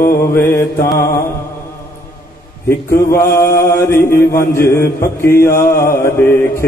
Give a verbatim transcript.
होवे तां हिक वारी वंज पकिया देखे।